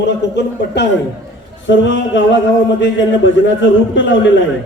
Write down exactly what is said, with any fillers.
कोकण पट्टा आहे, सर्व गावागावामध्ये ज्यांना भजनाचं रूप लावलेलं आहे